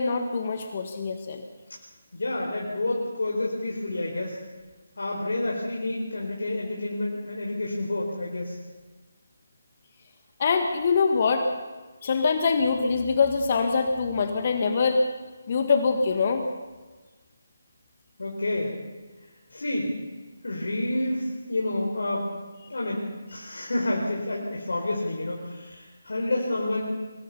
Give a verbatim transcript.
not too much forcing yourself. Yeah, let both coexist peacefully, I guess. Our brain actually needs entertain, entertainment and education both, I guess. And you know what? Sometimes I mute reels because the sounds are too much, but I never mute a book, you know. Okay. See, reels, you know, uh, I mean, I guess I- it's obviously, you know, unless someone